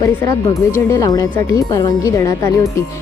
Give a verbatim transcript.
परिसरात भगवे झेंडे लावण्यासाठीही परवानगी देण्यात आली होती.